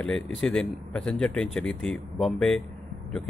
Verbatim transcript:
पहले इसी दिन पैसेंजर ट्रेन चली थी बॉम्बे जो